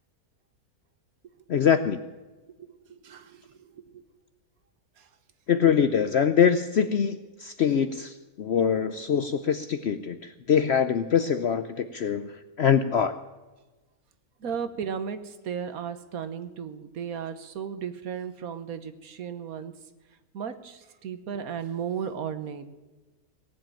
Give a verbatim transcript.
Exactly. It really does. And their city states were so sophisticated. They had impressive architecture and art. The pyramids there are stunning too. They are so different from the Egyptian ones, much steeper and more ornate.